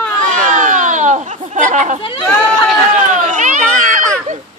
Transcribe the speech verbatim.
Oh!